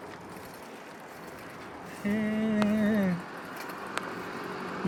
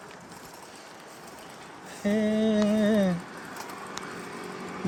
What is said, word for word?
He.